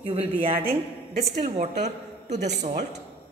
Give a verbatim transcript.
you will be adding distilled water to the salt